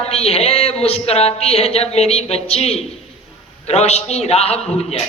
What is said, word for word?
है, मुस्कुराती है जब मेरी बच्ची रोशनी राह भूल जाए।